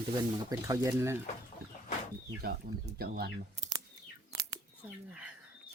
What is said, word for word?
จะเป็นมันก็เป็นข้าวเย็นแล้วจะจะวัน